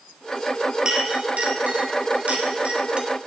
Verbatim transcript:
(no speech)